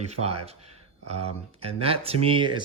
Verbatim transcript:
five. Um, and that to me is